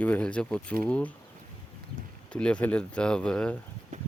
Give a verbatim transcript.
বের হয়েছে প্রচুর, তুলে ফেলে দিতে হবে।